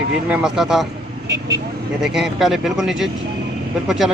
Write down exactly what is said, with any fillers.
grill में मसला था, ये देखें पहले बिल्कुल नीचे बिल्कुल चला